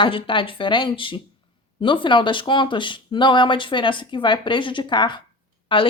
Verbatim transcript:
agitar diferente, no final das contas, não é uma diferença que vai prejudicar a leitura.